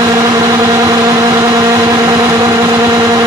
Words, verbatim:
(no speech)